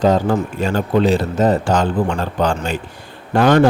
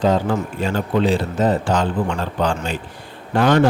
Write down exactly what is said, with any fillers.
காரணம் எனக்குள் இருந்த தாழ்வு மனப்பான்மை. நான்